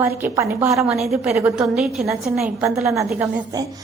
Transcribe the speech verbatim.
వారికి పని భారం అనేది పెరుగుతుంది. చిన్న చిన్న ఇబ్బందులను అధిగమిస్తే